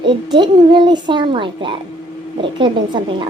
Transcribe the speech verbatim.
It didn't really sound like that, but it could have been something else.